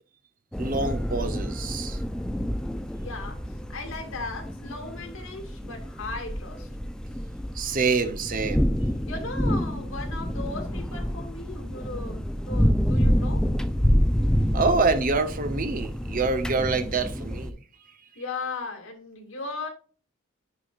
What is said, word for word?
Long pauses. Yeah, I like that. Low maintenance but high trust. Same, same. You know, one of those people for me, do, do, do you know? Oh, and you're for me. You're you're like that for me. Yeah, and you're